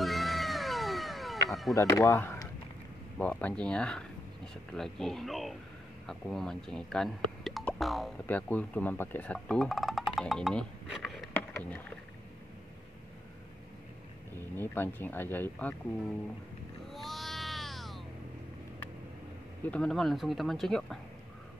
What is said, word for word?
Aku udah dua bawa pancing ya. Ini satu lagi. Aku mau mancing ikan, tapi aku cuma pakai satu. Yang ini, ini, ini pancing ajaib aku. Yuk teman-teman, langsung kita mancing yuk.